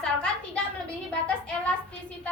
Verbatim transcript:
asalkan tidak melebihi batas elastisitas